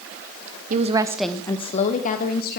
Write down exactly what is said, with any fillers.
He was resting and slowly gathering strength.